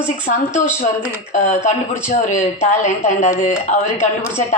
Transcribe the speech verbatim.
music Santhosh வந்து கண்டுபிடிச்ச ஒரு டேலண்ட் அண்ட் அது அவர் கண்டுபிடிச்ச